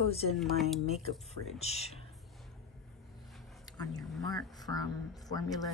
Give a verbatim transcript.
goes in my makeup fridge. On your mark from Formula